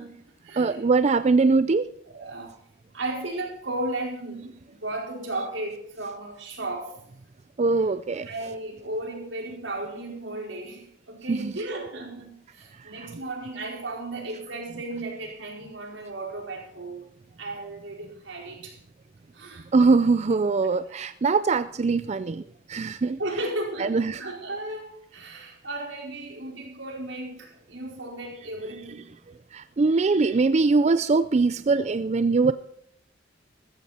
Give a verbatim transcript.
Uh, what happened in Ooty? Uh, I feel a cold and bought a jacket from a shop. Oh, okay. I wore it very proudly whole day. Okay. Next morning, I found the exact same jacket hanging on my wardrobe at home. I already had it. Oh, that's actually funny. And- Or maybe Uti cold make you forget everything. maybe, maybe you were so peaceful in when you were